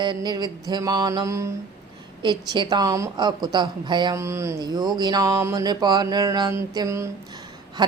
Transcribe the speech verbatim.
निर्विद्यमानम् इच्छिताम् अकुतः भयं योगिनां नृप निर्णन्तिं